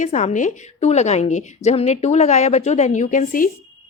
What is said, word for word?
के सामने टू लगाएंगे। जब हमने टू लगाया बच्चों, देन यू कैन सी